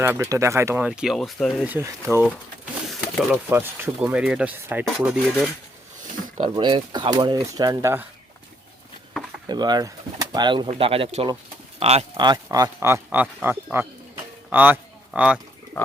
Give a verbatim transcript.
আপডেটটা দেখায় তোমাদের কি অবস্থা হয়েছে। তো চলো ফার্স্ট গমের এটা সাইড করে দিয়ে দেন, তারপরে খাবারের স্ট্যান্ডটা এবার পায়রাগুলো সব ডাকা যাক। চলো আয় আয় আয় আয় আয় আয় আয় আয় আয়